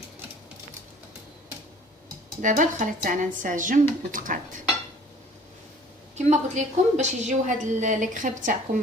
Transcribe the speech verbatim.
دابا الخليط تاعنا نساجم وتقاد. كما قلت لكم باش يجيو هاد لي كريب تاعكم